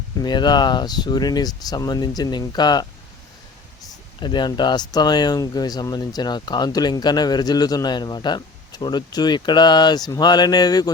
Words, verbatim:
మీద సూర్యునికి సంబంధించింది ఇంకా అది అంటే అస్తమయంకి సంబంధించిన కాంతులు ఇంకానే వెరజిల్లుతున్నాయి అన్నమాట. చూడొచ్చు ఇక్కడ సింహాలు అనేవి